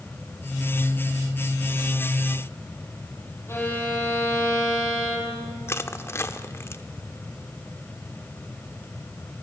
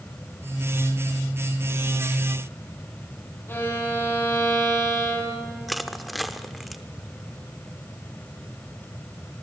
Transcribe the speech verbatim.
(no speech)